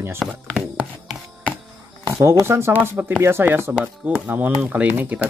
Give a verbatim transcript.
ya sobatku. Pengukusan sama seperti biasa ya sobatku, namun kali ini kita